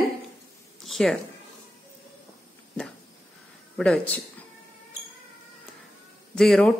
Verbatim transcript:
here. ഇവിടെ വെച്ചു. zero